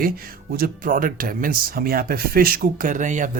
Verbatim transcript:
वो जो प्रोडक्ट है, मीन्स हम यहाँ पे फिश कुक कर रहे हैं या